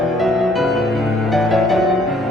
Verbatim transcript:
(no speech)